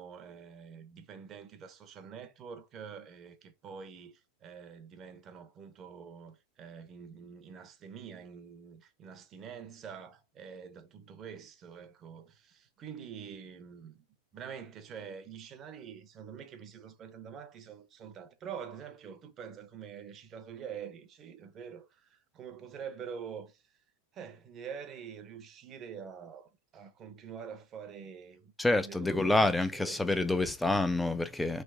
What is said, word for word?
eh, dipendenti da social network eh, che poi eh, diventano appunto eh, in, in astemia, in, in astinenza eh, da tutto questo, ecco. Quindi mh, veramente, cioè, gli scenari secondo me che mi si prospettano davanti sono tanti, però ad esempio tu pensa come hai citato gli aerei, sì, è vero, come potrebbero eh, gli aerei riuscire a, a continuare a fare Certo, delle a voli decollare, anche a veloci. sapere dove stanno, perché